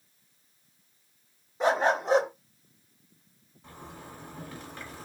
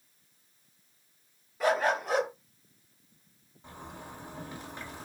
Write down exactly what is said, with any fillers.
(no speech)